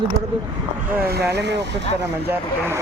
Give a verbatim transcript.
ದಾಳಿಂಬೆ ಹೋಗ್ತಿರ್ತಾರೆ ಮಂಜಾರ